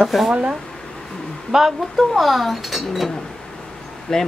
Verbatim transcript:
Okay. Wala. Bago to ah.